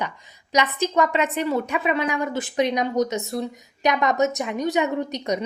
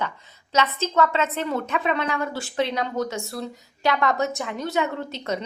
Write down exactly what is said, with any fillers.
शकता. प्लास्टिक वापराचे मोठ्या प्रमाणावर दुष्परिणाम होत असून त्याबाबत जाणीव जागृती करणे